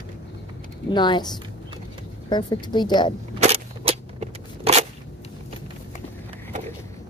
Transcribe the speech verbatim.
Nice. Perfectly dead.